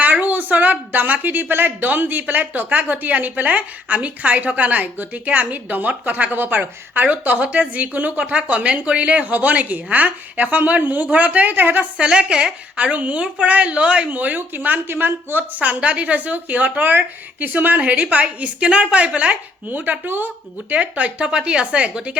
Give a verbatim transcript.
কাৰো ওচৰত দামাকি দি পেলাই দম দি পেলাই টকা ঘটি আনি পেলাই আমি খাই থকা নাই গতিকে আমি দমত কথা ক'ব পাৰোঁ আৰু তহতে যিকোনো কথা কমেণ্ট কৰিলে হ'ব নেকি হা এসময়ত মোৰ ঘৰতে তেহেঁতে চেলেকে আৰু মোৰ পৰাই লৈ ময়ো কিমান কিমান ক'ত চান্দা দি থৈছোঁ সিহঁতৰ কিছুমান হেৰি পাই স্কেনাৰ পাই পেলাই মোৰ তাতো গোটেই তথ্য পাতি আছে গতিকে